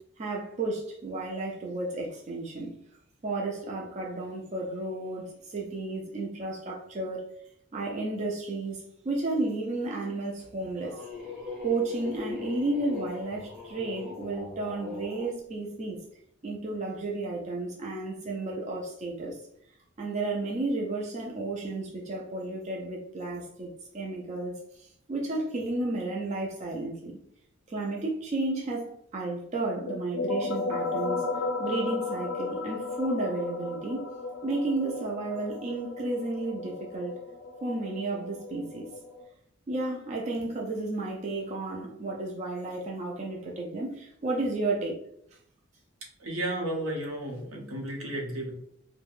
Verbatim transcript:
have pushed wildlife towards extinction. Forests are cut down for roads, cities, infrastructure, and industries, which are leaving the animals homeless. Poaching and illegal wildlife trade will turn rare species into luxury items and symbol of status. And there are many rivers and oceans which are polluted with plastics, chemicals, which are killing the marine life silently. Climatic change has altered the migration patterns, breeding cycle, and food availability, making the survival increasingly difficult for many of the species. Yeah, I think this is my take on what is wildlife and how can we protect them. What is your take? Yeah, well, you know, I completely agree with